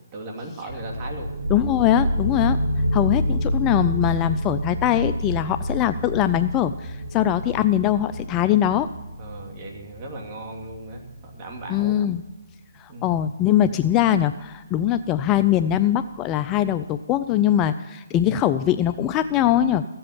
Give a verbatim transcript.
Tự làm bánh phở người ta Thái luôn. Đúng rồi á, đúng rồi á. Hầu hết những chỗ nào mà làm phở Thái Tay ấy, thì là họ sẽ làm tự làm bánh phở. Sau đó thì ăn đến đâu họ sẽ thái đến đó. Ờ, vậy thì rất là ngon luôn đó, đảm bảo lắm. Ừm. Ừ. Ồ, nhưng mà chính ra nhở, đúng là kiểu hai miền Nam Bắc gọi là hai đầu tổ quốc thôi nhưng mà đến cái khẩu vị nó cũng khác nhau ấy nhở.